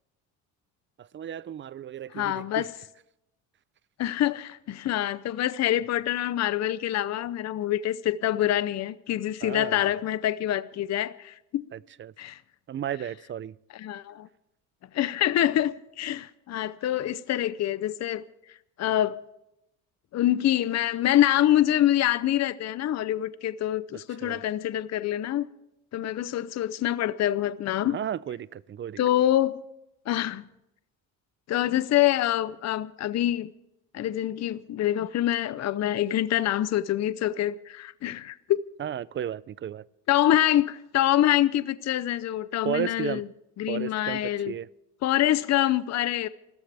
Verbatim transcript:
अब समझ आया तुम मार्वल वगैरह क्यों नहीं हाँ देखती। बस। हाँ तो बस हैरी पॉटर और मार्वल के अलावा मेरा मूवी टेस्ट इतना बुरा नहीं है कि जी सीधा तारक हाँ मेहता की बात की जाए। अच्छा, माय बैड, सॉरी। हाँ। हाँ तो इस तरह की है जैसे अ, उनकी मैं मैं नाम मुझे मुझे याद नहीं रहते हैं ना हॉलीवुड के, तो उसको थोड़ा अच्छा, कंसिडर कर लेना। तो मेरे को सोच सोचना पड़ता है बहुत नाम। हाँ हाँ, कोई दिक्कत नहीं, कोई तो दिक्कत तो जैसे अ, अ, अभी अरे जिनकी देखो फिर मैं अब मैं एक घंटा नाम सोचूंगी, इट्स ओके। नहीं। हाँ, कोई बात नहीं, कोई बात। टॉम हैंक टॉम हैंक की पिक्चर्स हैं जो forest terminal, Gump, green Forrest Gump अच्छी माइल, है। फॉरेस्ट गंप, अरे